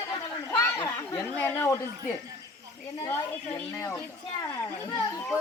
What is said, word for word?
என்ன என்ன ஒட்டிச்சு என்ன